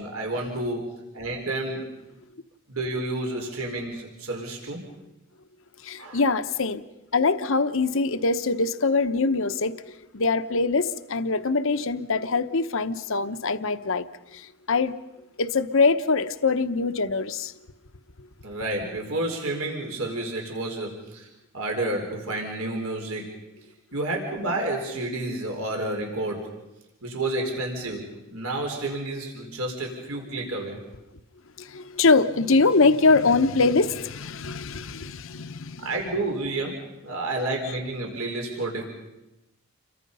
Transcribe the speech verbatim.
I want to. Anytime, do you use streaming service too? Yeah, same. I like how easy it is to discover new music. There are playlists and recommendations that help me find songs I might like. I it's a great for exploring new genres. Right. Before streaming service, it was uh, harder to find new music. You had to buy C Ds or a record, which was expensive. Now streaming is just a few click away. True. Do you make your own playlists? I do, yeah. I like making a playlist for different